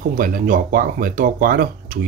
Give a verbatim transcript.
Không phải là nhỏ quá, không phải to quá đâu. Chủ